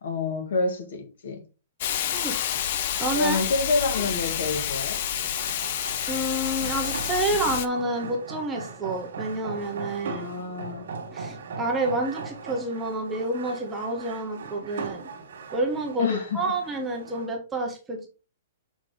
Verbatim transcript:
어 그럴 수도 있지. 너는? 너는 찜질방면 뭐 제일 좋아해? 음 아직 찜질하면은 못 정했어. 왜냐하면은 아. 나를 만족시켜줄 만한 매운맛이 나오질 않았거든. 뭘 먹어도 처음에는 좀 맵다 싶을